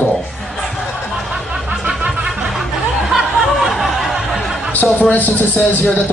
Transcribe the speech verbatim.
So for instance, it says here that the